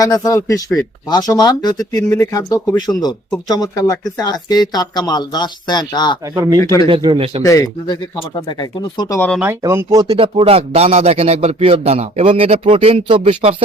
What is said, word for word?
natural fish feed ভাসমান হচ্ছে তিন মিলি খাদ্য খুবই সুন্দর খুব চমৎকার লাগতেছে আজকে টাটকা মাল জাস্ট সেন্ট একবার মিল করে আপনাদেরকে খাবারটা দেখাই কোনো ছোট বড় নাই এবং প্রতিটা প্রোডাক্ট দানা দেখেন একবার পিওর দানা এবং এটা প্রোটিন চব্বিশ পার্সেন্ট